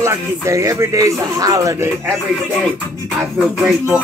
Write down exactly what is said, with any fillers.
Lucky day. Every day is a holiday. Every day I feel grateful.